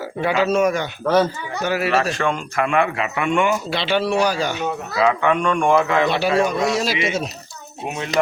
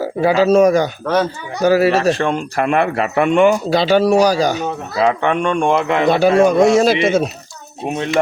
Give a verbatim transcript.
গাটান্ন আগা লাকসাম থানার গাটান্ন গাটান্ন আগা গাটান্ন নোয়াগা গাটান্ন আগা ওই একটা দেন কুমিল্লা